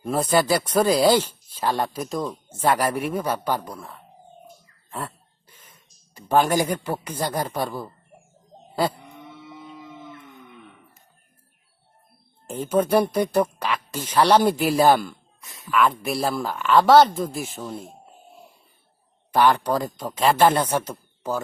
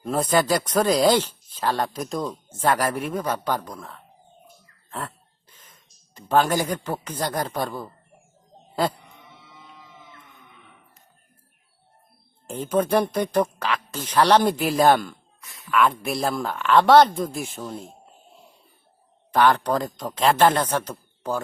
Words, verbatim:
নসা দেখছো রে, এই শালা তুই তো জাগা বেরিয়ে পারবো না, হ্যাঁ বাঙালিকে পক্ষে জাগার পারবো, হ্যাঁ এই পর্যন্তই তো কাকি সালামি দিলাম, আর দিলাম না। আবার যদি শুনি তারপরে তো কেদার নাচা তো